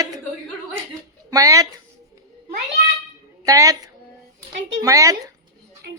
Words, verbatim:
मळ्यात, तळ्यात, मळ्यात,